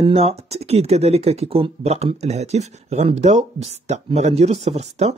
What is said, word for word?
ان التاكيد كذلك كيكون برقم الهاتف. غنبداو بستة، ما غنديروش صفر ستة،